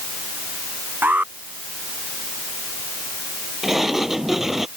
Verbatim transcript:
(no speech)